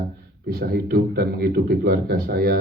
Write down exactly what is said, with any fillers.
bisa hidup dan menghidupi keluarga saya